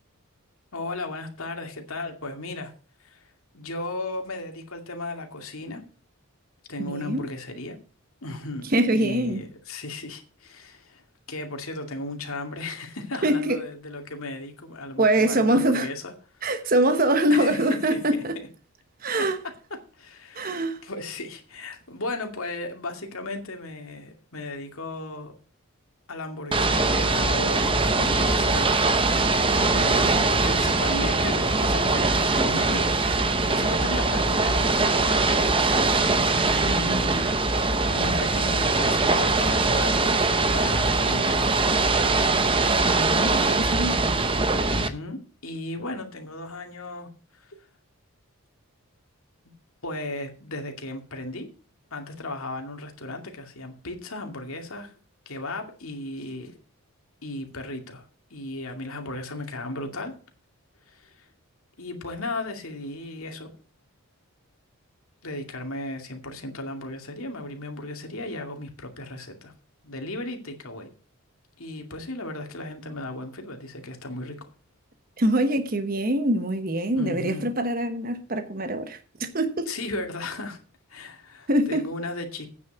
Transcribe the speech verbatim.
Hola, buenas tardes, ¿qué tal? Pues mira, yo me dedico al tema de la cocina, tengo una Bien, hamburguesería qué y bien. sí, sí, que por cierto tengo mucha hambre hablando de, de lo que me dedico al Pues tema de la somos, hamburguesa. somos dos, la verdad. Pues sí, bueno, pues básicamente me, me dedico a la hamburguesería, a la hamburguesa eh, principalmente, como se podría decir, principalmente hamburguesa callejera, ¿vale? Que se podría decir que es la más básica. Ujú, Ujú. Y bueno, tengo dos años, pues desde que emprendí. Antes trabajaba en un restaurante que hacían pizzas, hamburguesas, kebab y, y perritos. Y a mí las hamburguesas me quedaban brutal. Y pues nada, decidí eso, dedicarme cien por ciento a la hamburguesería. Me abrí mi hamburguesería y hago mis propias recetas. Delivery y takeaway. Y pues sí, la verdad es que la gente me da buen feedback, dice que está muy rico. Oye, qué bien, muy bien. Deberías Ujú. preparar algo para comer ahora. Sí, ¿verdad? Tengo unas de chicken.